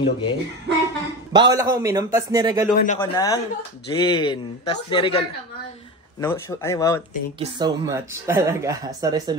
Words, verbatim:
Lugi. Bawal ako uminom, tas niregaluhan ako ng gin. Tas oh, niregal... No, ay wow, thank you so much talaga sa resolution.